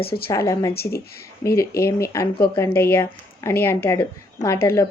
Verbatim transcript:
చాలా మంచిది, మీరు ఏమి అనుకోకండి అయ్యా అని అంటాడు. మాటల్లో